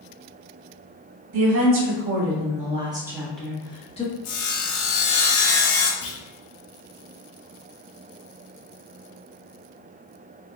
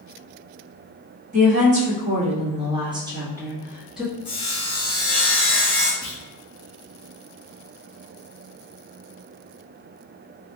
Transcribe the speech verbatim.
The events recorded in the last chapter took...